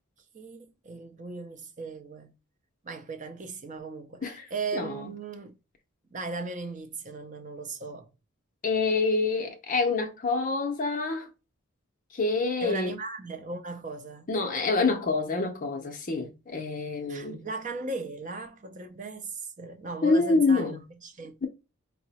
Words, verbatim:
Che e il buio mi segue. Ma è inquietantissima comunque. No. Ehm, dai, dammi un indizio, non, non lo so. E è una cosa È un che... animale o una cosa? No, è una cosa, è una cosa, sì. Ehm, La candela potrebbe essere... No, vola senza anima, No, che c'entra?